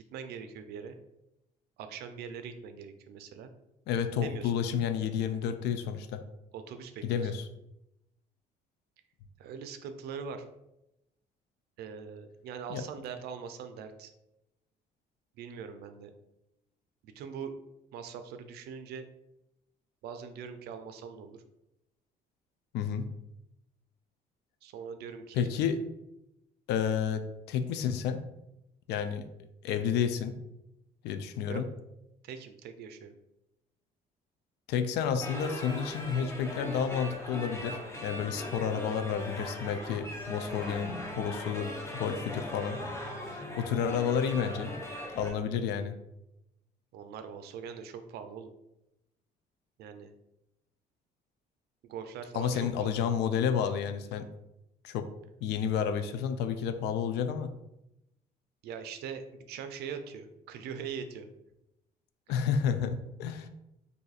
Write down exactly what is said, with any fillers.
Gitmen gerekiyor bir yere. Akşam bir yerlere gitmen gerekiyor mesela. Evet, toplu Gidemiyorsun. ulaşım yani yedi yirmi dört değil sonuçta. Otobüs bekliyorsun. Gidemiyorsun. Öyle sıkıntıları var. Ee, yani Ya alsan dert, almasan dert. Bilmiyorum ben de. Bütün bu masrafları düşününce bazen diyorum ki almasam ne olur. hı hı. Sonra diyorum ki Peki eee, tek misin sen? Yani evli değilsin diye düşünüyorum. tekim, tek yaşıyorum. Teksen aslında senin için hatchback'ler daha mantıklı olabilir. Yani böyle spor arabalar var bilirsin. Belki Volkswagen Polo'su, Golf'üdür falan. O tür arabalar iyi bence. Alınabilir yani. Onlar Volkswagen de çok pahalı oğlum. Yani Golf'ler Ama falan senin çok pahalı. alacağın modele bağlı yani. Sen çok yeni bir araba istiyorsan tabii ki de pahalı olacak ama. Ya işte bütçem şeye yatıyor. Clio'ya yetiyor.